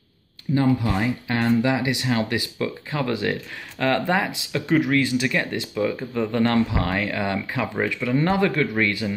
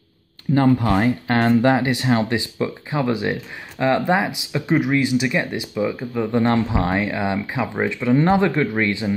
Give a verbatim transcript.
NumPy, and that is how this book covers it. Uh, that's a good reason to get this book, the, the NumPy um, coverage, but another good reason